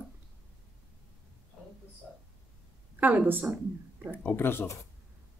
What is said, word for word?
Ale dosadnie. Ale dosadnie, tak. Obrazowo.